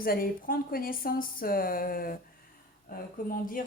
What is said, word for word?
Vous allez prendre connaissance, euh, euh, comment dire,